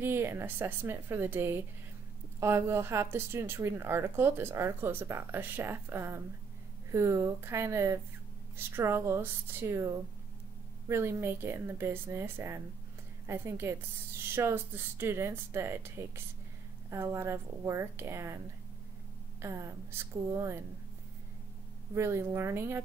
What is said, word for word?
an assessment for the day. I will have the students read an article. This article is about a chef um, who kind of struggles to really make it in the business, and I think it shows the students that it takes a lot of work and um, school and really learning